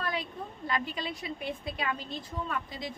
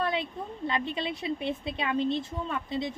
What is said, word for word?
আসসালামু আলাইকুম, lovely collection page থেকে আমি নিঝুম আপনাদের